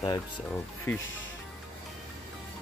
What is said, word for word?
types of fish.